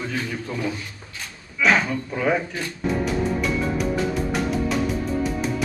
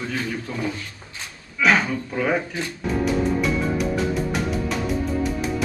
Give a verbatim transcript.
Задіяні в тому ж проєкті.